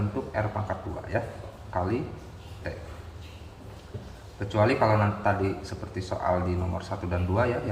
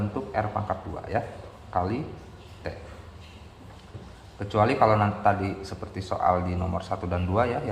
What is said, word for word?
bentuk R pangkat dua ya, kali T. Kecuali kalau nanti tadi seperti soal di nomor satu dan dua ya,